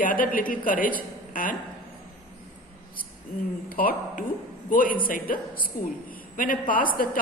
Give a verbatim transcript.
gathered little courage and um, thought to go inside the school. When I passed the